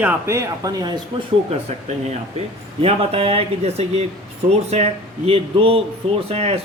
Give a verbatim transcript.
यहाँ पे अपन यहाँ इसको शो कर सकते हैं। यहाँ पे यहाँ बताया है कि जैसे ये सोर्स है, ये दो सोर्स हैं